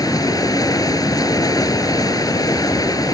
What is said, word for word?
(no speech)